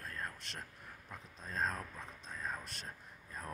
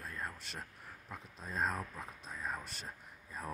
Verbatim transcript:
Yahweh, Barakatah Yahweh, Barakatah Yahweh, Yahweh.